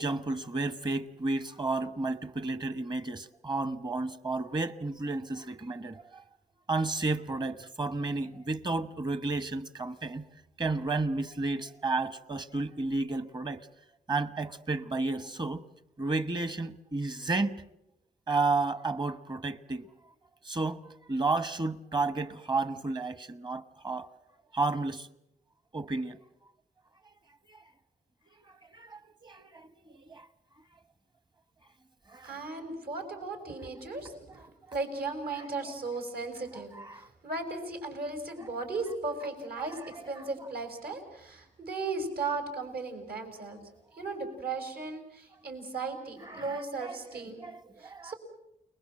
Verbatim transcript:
Examples where fake tweets or multiplicated images on bonds or where influencers recommended unsafe products for many without regulations campaign can run misleads ads or still illegal products and exploit bias. So regulation isn't uh, about protecting. So laws should target harmful action, not ha- harmless opinion. And what about teenagers? Like young minds are so sensitive. When they see unrealistic bodies, perfect lives, expensive lifestyle, they start comparing themselves. You know, depression, anxiety, low self esteem. So